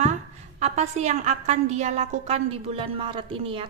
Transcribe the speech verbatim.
Apa sih yang akan dia lakukan di bulan Maret ini ya